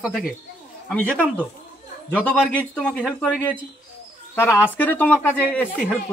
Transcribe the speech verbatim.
থেকে আমি যেতাম তো, যতবার গিয়েছি তোমাকে হেল্প করে গিয়েছি, তারা আজকেরও তোমার কাছে এসছি হেল্প